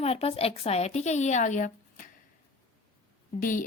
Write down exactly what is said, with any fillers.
हमारे पास x आया, ठीक है, ये आ गया डी